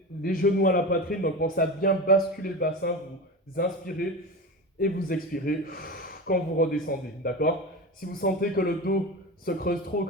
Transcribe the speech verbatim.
Les genoux à la poitrine, donc pensez à bien basculer le bassin, vous inspirez et vous expirez quand vous redescendez, d'accord? Si vous sentez que le dos se creuse trop,